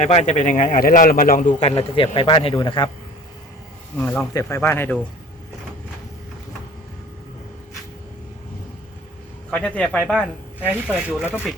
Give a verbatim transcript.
ไฟบ้านจะเป็นยังไงอ่ะเดี๋ยวเราเรามาลองดูกันเราจะเสียบไฟบ้านให้ดูนะครับอืมลองเสียบไฟบ้านให้ดูเขาจะเสียบไฟบ้านแอร์ที่เปิดอยู่เราต้องปิด